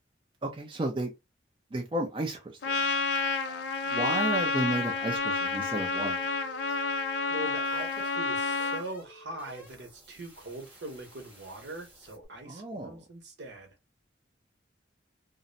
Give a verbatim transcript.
Okay, so they they form ice crystals. Why are they made of ice crystals instead of water? Well, the altitude is so high that it's too cold for liquid water, so ice forms Oh, instead.